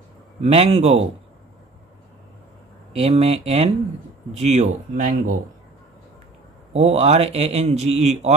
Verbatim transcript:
Mango, M A N G O, mango. O R A N G E,